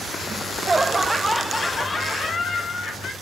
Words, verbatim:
(no speech)